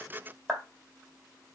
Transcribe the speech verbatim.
(no speech)